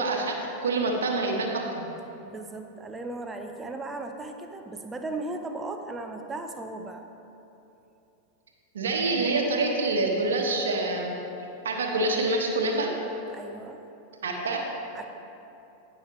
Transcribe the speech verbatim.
كل منطقه من هناك طبقه. بالظبط، الله ينور عليكي. انا بقى عملتها كده بس بدل ما هي طبقات انا عملتها صوابع. زي اللي هي طريقه الجلاش، عارفه الجلاش المحشي كنافه؟ ايوه عارفاه.